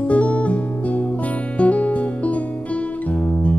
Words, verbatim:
(no speech)